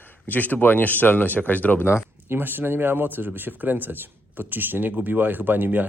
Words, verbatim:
Gdzieś tu była nieszczelność jakaś drobna i maszyna nie miała mocy, żeby się wkręcać. Podciśnienie gubiła i chyba nie miała